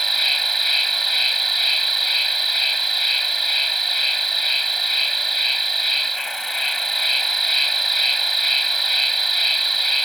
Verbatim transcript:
(no speech)